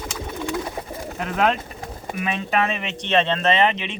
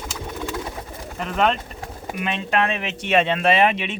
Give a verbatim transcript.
Result ਮਿੰਟਾਂ ਦੇ ਵਿੱਚ ਹੀ ਆ ਜਾਂਦਾ ਆ। ਜਿਹੜੀ